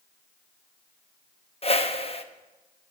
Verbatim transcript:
(no speech)